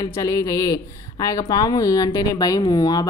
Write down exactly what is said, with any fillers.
చలే గయే. ఆ యొక్క పాము అంటేనే భయము. ఆ